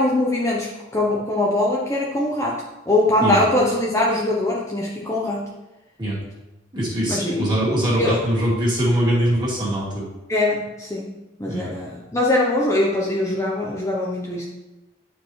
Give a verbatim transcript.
os movimentos com, com a bola que era com o rato. Ou para andar, yeah. para deslizar o jogador, tinhas que ir com o rato. Yeah. Isso, isso. Usar, usar o rato no jogo devia ser uma grande inovação na altura. É, sim. Mas era, mas era bom jogo. Eu, eu jogava, jogava muito isso.